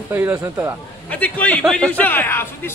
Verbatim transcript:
得意的声对吧？啊，这歌也没留下来啊！